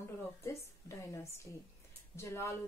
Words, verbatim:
founder of this dynasty. Jalaluddin